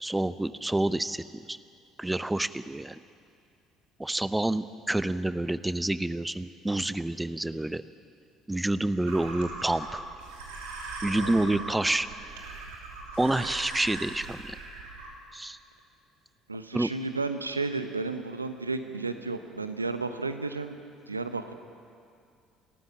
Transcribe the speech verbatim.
Soğuğu, soğuğu da hissetmiyorsun. Güzel, hoş geliyor yani. O sabahın köründe böyle denize giriyorsun. Buz gibi denize böyle. Vücudun böyle oluyor pump. Vücudun oluyor taş. Ona hiçbir şey değişmem yani. Dostum Durum. şimdi ben şeydeyim. Benim buradan direkt bilet yok. Ben Diyarbakır'a gideceğim. Diyarbakır